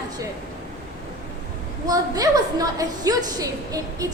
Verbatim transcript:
Well, there was not a huge shift in each